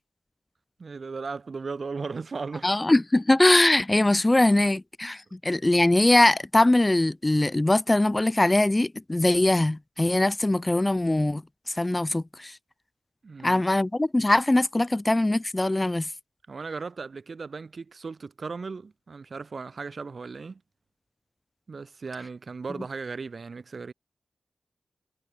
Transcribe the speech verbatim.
ايه ده؟ ده انا قاعد في دمياط اول مره اسمع عنه. اه. هي مشهورة هناك. ال- يعني هي طعم ال- ال- الباستا اللي انا بقولك عليها دي زيها، هي نفس المكرونة ام سمنة وسكر. انا مم. انا بقولك مش عارفة الناس كلها كانت بتعمل ميكس ده ولا انا بس. هو انا جربت قبل كده بان كيك سولتد كراميل، انا مش عارف هو حاجه شبهه ولا ايه، بس يعني كان برضه حاجه غريبه، يعني ميكس غريب.